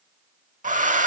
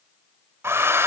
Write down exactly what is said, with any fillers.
(no speech)